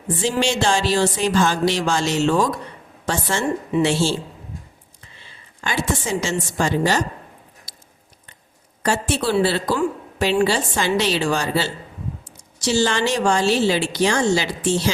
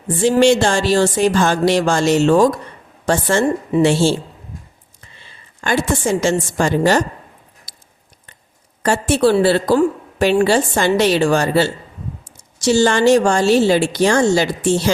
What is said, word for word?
जिम्मेदारियों से भागने वाले लोग पसंद नहीं। அடுத்த சென்டென்ஸ் பாருங்க. கத்தி கொண்டிருக்கும் பெண்கள் சண்டையிடுவார்கள். चिल्लाने वाली लड़कियां लड़ती हैं.